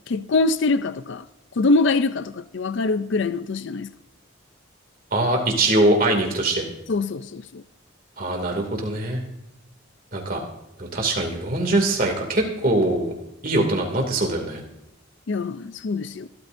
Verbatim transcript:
結婚してるかとか、子供がいるかとかって分かるぐらいの年じゃないですか。ああ、一応会いに行くとして。そうそうそうそう。ああ、なるほどね。なんか、でも確かによんじゅっさいか、結構いい大人になってそうだよね。いやー、そうですよ。